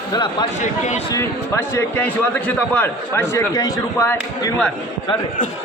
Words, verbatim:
चला पाचशे एक्क्याऐंशी पाचशे एक्क्याऐंशी वाजता क्षेत्रफळ पाचशे एक्क्याऐंशी रुपये तीन वार